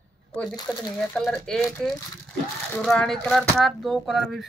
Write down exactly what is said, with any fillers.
कोई दिक्कत नहीं है। कलर एक रानी कलर था, दो कलर भी